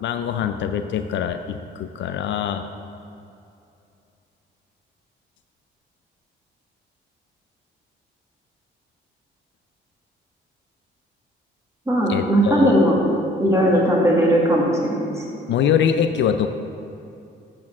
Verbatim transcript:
晩ご飯食べてから行くから、まあ、えっ中でと、もいろいろ食べれるかもしれないし。最寄り駅はど